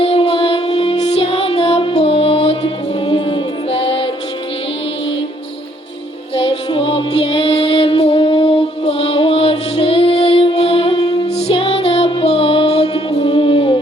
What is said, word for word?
na podkóweczki, we żłobie mu położyła się na podkóweczki.